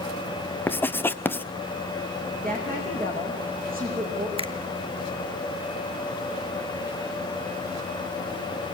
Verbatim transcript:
That kind of double, super cool.